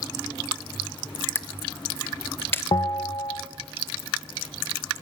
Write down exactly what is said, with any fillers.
(no speech)